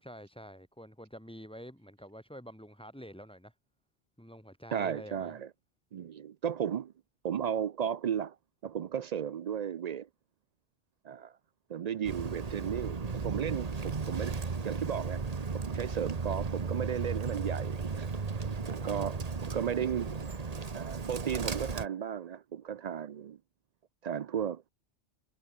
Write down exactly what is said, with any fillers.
ใช่ใช่ควรควรจะมีไว้เหมือนกับว่าช่วยบำรุงฮาร์ทเรทแล้วหน่อยนะบำรุงหัวใจใช่อะไรอย่างใช่นี้อืมก็ผมผมเอากอล์ฟเป็นหลักแล้วผมก็เสริมด้วยเวทอ่าเสริมด้วยยิมเวทเทรนนิ่งผมเล่นผมผมไม่ได้อย่างที่บอกไงผมใช้เสริมกอล์ฟผมก็ไม่ได้เล่นให้มันใหญ่ผมก็ก็ไม่ได้อ่าโปรตีนผมก็ทานบ้างนะผมก็ทานทานพวก